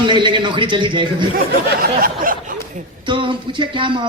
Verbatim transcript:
नहीं लेंगे, नौकरी चली जाएगी। तो हम पूछे क्या